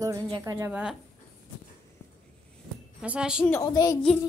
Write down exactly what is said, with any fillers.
görünecek acaba? Mesela şimdi odaya gir